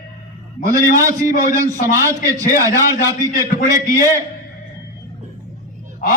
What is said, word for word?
मूल निवासी बहुजन समाज के छह हजार जाति के टुकड़े किए